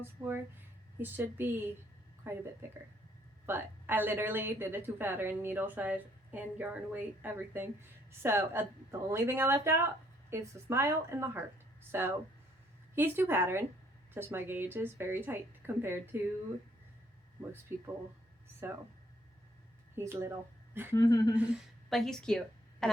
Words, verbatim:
for, he should be quite a bit bigger. But I literally did a two pattern, needle size and yarn weight, everything. So uh, the only thing I left out is the smile and the heart. So he's two pattern, just my gauge is very tight compared to most people. So he's little, but he's cute.